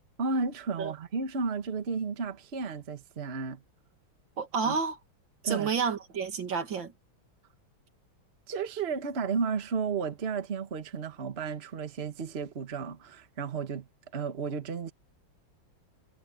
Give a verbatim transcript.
哦，很蠢，我还遇上了这个电信诈骗，在西安。我哦，怎对，么样的电信诈骗？就是他打电话说我第二天回程的航班出了些机械故障，然后就呃我就真